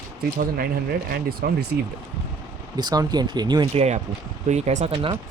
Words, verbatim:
Three thousand nine hundred and discount received. Discount की entry है, new entry है आपको। तो ये कैसा करना,